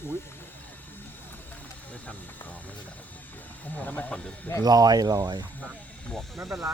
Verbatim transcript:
อุ้ยไม่ทำอ๋อไม่เป็นไรถ้าไม่ขนลึกลอยลอยหมวกไม่เป็นไร